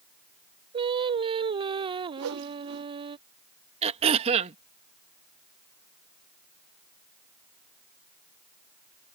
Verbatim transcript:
(no speech)